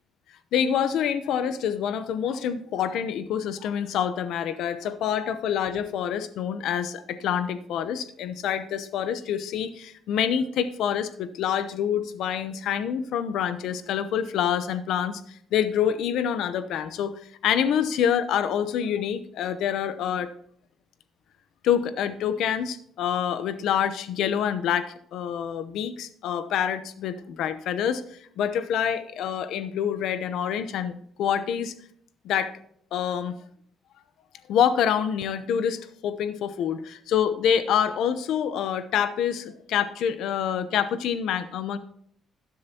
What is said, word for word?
The Iguazu rainforest is one of the most important ecosystem in South America. It's a part of a larger forest known as Atlantic forest. Inside this forest, you see many thick forests with large roots, vines hanging from branches, colorful flowers and plants that grow even on other plants. So animals here are also unique. Uh, there are uh, Touc- uh, toucans uh, with large yellow and black uh, beaks, uh, parrots with bright feathers, butterfly uh, in blue, red, and orange, and coatis that um, walk around near tourists hoping for food. So they are also uh, tapis, captu- uh, capuchin man- uh, mon-